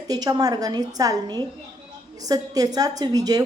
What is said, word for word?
सत्तेच्या मार्गाने चालणे सत्तेचाच विजय